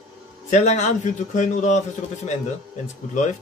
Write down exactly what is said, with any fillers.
sehr lange anführen zu können oder vielleicht sogar bis zum Ende, wenn es gut läuft.